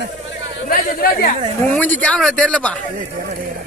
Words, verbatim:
மூஞ்சி கேமரா தெரியலப்பா.